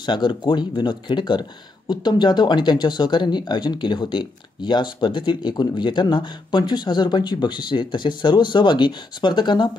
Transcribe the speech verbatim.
सागर कोळी, विनोद खेडेकर, उत्तम जाधव आणि त्यांच्या सहकाऱ्यांनी आयोजन केले होते। या स्पर्धेतील एकूण विजेत्यांना पंचवीस हजार रुपयांची बक्षिसे तसेच सर्व सहभागी स्पर्धकांना